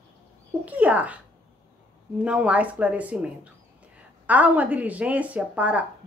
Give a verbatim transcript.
O que há? Não há esclarecimento. Há uma diligência para